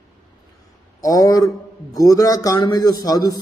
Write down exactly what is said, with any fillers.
और गोधरा कांड में जो साधु